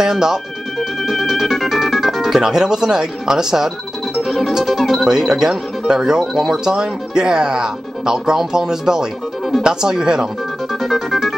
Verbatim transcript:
stand up. Okay, now hit him with an egg on his head. Wait, again. There we go. One more time. Yeah! Now ground pound his belly. That's how you hit him.